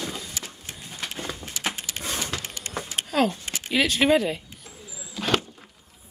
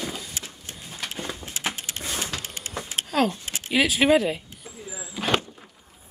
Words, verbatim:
Oh, you literally ready?